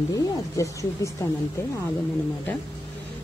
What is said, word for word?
అది జస్ట్ చూపిస్తానంటే ఆగమనమాట.